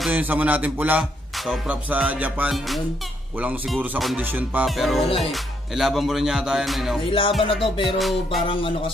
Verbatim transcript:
Ito yung sama natin pula. So prop sa Japan. Kulang siguro sa kondisyon pa pero eh. Ilaban mo rin yata yan eh, no? Nailaban na to pero parang ano kasi